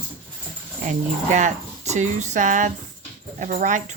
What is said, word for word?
And you've got two sides of a right